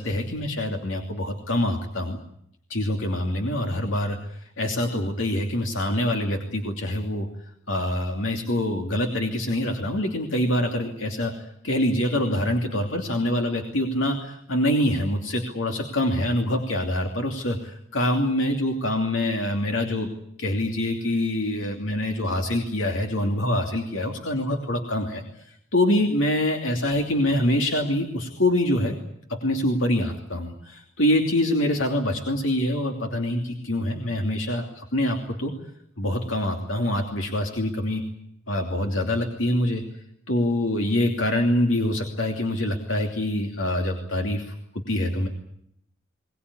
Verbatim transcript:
लगता है कि मैं शायद अपने आप को बहुत कम आँकता हूँ, चीज़ों के मामले में और हर बार ऐसा तो होता ही है कि मैं सामने वाले व्यक्ति को चाहे वो अ, मैं इसको गलत तरीके से नहीं रख रहा हूँ, लेकिन कई बार अगर ऐसा कह लीजिए अगर उदाहरण के तौर पर सामने वाला व्यक्ति उतना अ, नहीं है, मुझसे थोड़ा-सा कम है अनुभव के आधार पर उस काम में जो काम में अ, मेरा जो कह लीजिए कि अ, मैंने जो हासिल किया है, जो अनुभव हासिल किया है, उसका अनुभव थोड़ा कम है। तो भी मैं ऐसा है कि मैं हमेशा भी उसको भी जो है अपने से ऊपर ही आँकता हूँ। तो ये चीज़ मेरे साथ में बचपन से ही है और पता नहीं कि क्यों है, मैं हमेशा अपने आप को तो बहुत कम आँकता हूँ, आत्मविश्वास की भी कमी अ, बहुत ज़्यादा लगती है मुझे। तो ये कारण भी हो सकता है कि मुझे लगता है कि अ, जब तारीफ़ होती है तो मैं